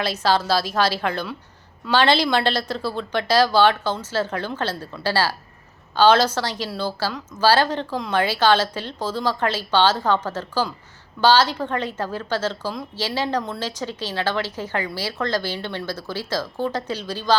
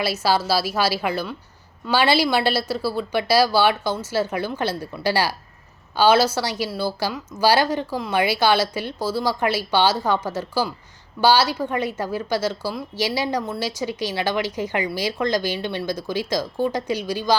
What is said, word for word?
சார்ந்த அதிகாரிகளும் மணலி மண்டலத்திற்கு உட்பட்ட வார்டு கவுன்சிலர்களும் கலந்து கொண்டனர். ஆலோசனையின் நோக்கம் வரவிருக்கும் மழை காலத்தில் பொதுமக்களை பாதுகாப்பதற்கும் பாதிப்புகளை தவிர்ப்பதற்கும் என்னென்ன முன்னெச்சரிக்கை நடவடிக்கைகள் மேற்கொள்ள வேண்டும் என்பது குறித்து கூட்டத்தில் விரிவாக